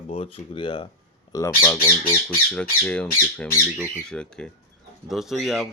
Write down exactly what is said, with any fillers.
बहुत शुक्रिया। अल्लाह पाक उनको खुश रखे, उनकी फैमिली को खुश रखे। दोस्तों ये आप